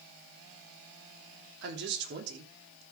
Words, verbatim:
I'm just twenty.